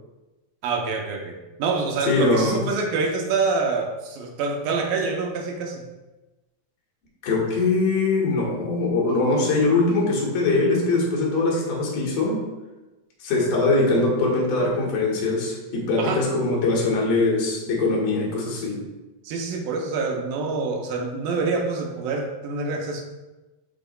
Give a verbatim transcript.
Ah, ok, ok, ok. No, pues, o sea, Sí, lo que sí supe es o que ahorita está, está, está en la calle, ¿no? Casi, casi. creo que no, o no, no sé, yo lo último que supe de él es que después de todas las estafas que hizo, se estaba dedicando actualmente a dar conferencias y pláticas Ajá. como motivacionales de economía y cosas así. Sí, sí, sí, por eso, o sea, no, o sea, no debería, pues, de poder tener acceso.